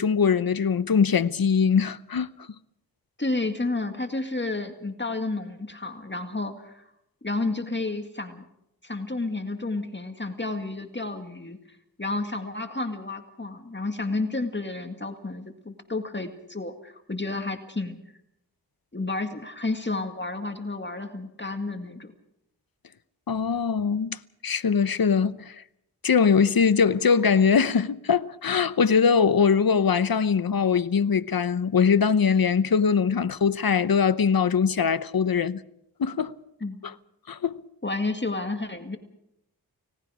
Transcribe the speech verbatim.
中国人的这种种田基因。对，真的，它就是你到一个农场，然后，然后你就可以想想种田就种田，想钓鱼就钓鱼，然后想挖矿就挖矿，然后想跟镇子里的人交朋友就都都可以做。我觉得还挺玩儿，很喜欢玩儿的话就会玩的很干的那种。哦，是的，是的，这种游戏就就感觉，我觉得我如果玩上瘾的话，我一定会干。我是当年连 Q Q 农场偷菜都要定闹钟起来偷的人。嗯，玩游戏玩的很认